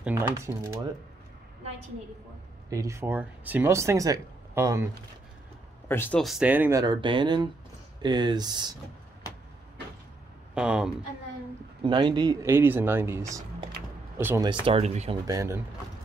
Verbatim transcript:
In nineteen what? nineteen eighty-four. eighty-four. See, most things that um are still standing that are abandoned is um and then ninety, eighties and nineties was when they started to become abandoned.